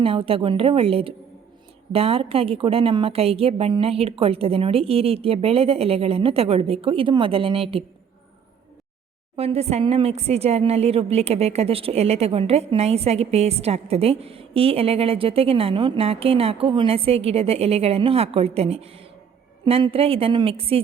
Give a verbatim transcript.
ನಾವು ತಗೊಂಡ್ರೆ ಒಳ್ಳೆಯದು. ಡಾರ್ಕ್ ಆಗಿ ಕೂಡ ನಮ್ಮ ಕೈಗೆ ಬಣ್ಣ ಹಿಡ್ಕೊಳ್ತದೆ ನೋಡಿ. ಈ ರೀತಿಯ ಬೆಳೆದ ಎಲೆಗಳನ್ನು ತಗೊಳ್ಬೇಕು. ಇದು ಮೊದಲನೇ ಟಿಪ್. ಒಂದು ಸಣ್ಣ ಮಿಕ್ಸಿ ಜಾರ್ನಲ್ಲಿ ರುಬ್ಬಲಿಕ್ಕೆ ಬೇಕಾದಷ್ಟು ಎಲೆ ತಗೊಂಡ್ರೆ ನೈಸಾಗಿ ಪೇಸ್ಟ್ ಆಗ್ತದೆ. ಈ ಎಲೆಗಳ ಜೊತೆಗೆ ನಾನು ನಾಲ್ಕೇ ನಾಲ್ಕು ಹುಣಸೆ ಗಿಡದ ಎಲೆಗಳನ್ನು ಹಾಕ್ಕೊಳ್ತೇನೆ. ನಂತರ ಇದನ್ನು ಮಿಕ್ಸಿ